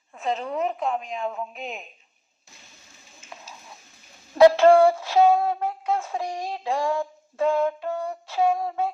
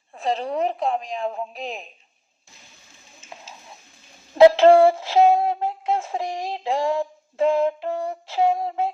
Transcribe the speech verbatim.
जरूर कामयाब होंगे। The truth shall make us free, the, the truth shall make